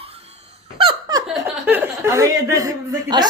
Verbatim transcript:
Ama yedekimizdeki de